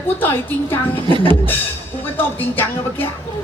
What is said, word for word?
กูต่อยจริงจังกูก็ตบจริงจังนะเมื่อกี้